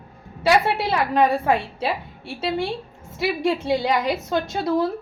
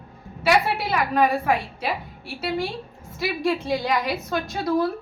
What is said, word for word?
त्यासाठी लागणारे साहित्य इथे मी स्ट्रिप घेतलेले आहेत, स्वच्छ धुवून